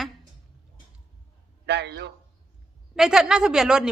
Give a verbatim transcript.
ได้อยู่ได้ทะน่าทะเบียนรถนี่